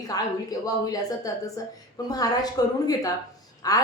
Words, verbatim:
काय होईल केव्हा होईल असं तसं, पण महाराज करून घेता. आज